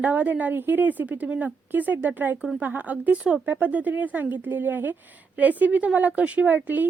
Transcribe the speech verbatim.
डावा देणारी ही रेसिपी तुम्ही नक्कीच एकदा ट्राय करून पहा. अगदी सोप्या पद्धतीने सांगितलेली आहे. रेसिपी तुम्हाला कशी वाटली